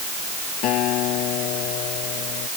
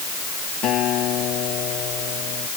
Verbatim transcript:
(no speech)